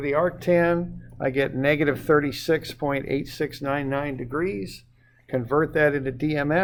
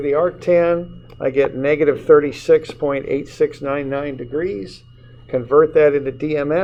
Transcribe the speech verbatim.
The arc tan, I get negative thirty-six point eight six nine nine degrees. Convert that into D M S.